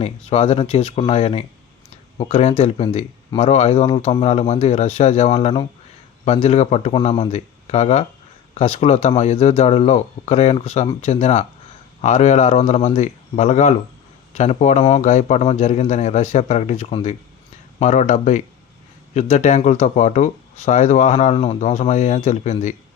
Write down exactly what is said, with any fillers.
స్వాధీనం చేసుకున్నాయని ఉక్రెయిన్ తెలిపింది. మరో ఐదు వందల తొంభై నాలుగు మంది రష్యా జవాన్లను బందీలుగా పట్టుకున్నామంది. కాగా కస్కులో తమ ఎదురు దాడుల్లో ఉక్రెయిన్కు చెందిన ఆరు వేల ఆరు వందల మంది బలగాలు చనిపోవడమో గాయపడమో జరిగిందని రష్యా ప్రకటించుకుంది. మరో డెబ్బై యుద్ధ ట్యాంకులతో పాటు సాయుధ వాహనాలను ధ్వంసమయ్యాయని తెలిపింది.